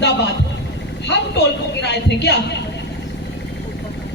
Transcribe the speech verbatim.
हम टोल को किराए थे क्या?